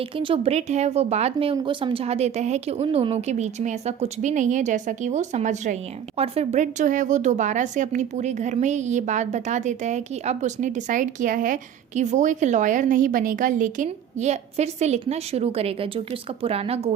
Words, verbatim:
लेकिन जो ब्रिट है वो बाद में उनको समझा देता है कि उन दोनों के बीच में ऐसा कुछ भी नहीं है जैसा कि वो समझ रही हैं। और फिर ब्रिट जो है वो दोबारा से अपनी पूरे घर में ये बात बता देता है कि अब उसने डिसाइड किया है कि वो एक लॉयर नहीं बनेगा, लेकिन ये फिर से लिखना शुरू करेगा, जो कि उसका पुराना गोल